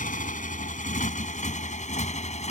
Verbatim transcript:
(no speech)